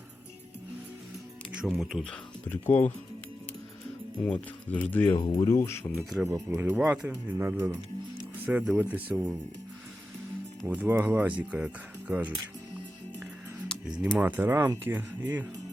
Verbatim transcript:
чому тут прикол? От, завжди я говорю, що не треба прогрівати, і треба все дивитися в, в два глазика, як кажуть. Знімати рамки і